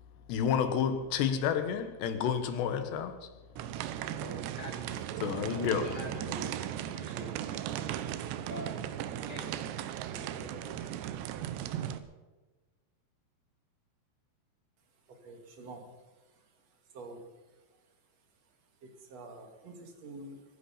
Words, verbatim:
You want to go chase that again and go into more exiles? So there you go. Okay, shalom. So it's an interesting